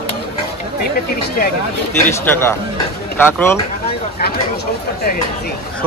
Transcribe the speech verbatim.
তিরিশ টাকা কাঁকরোল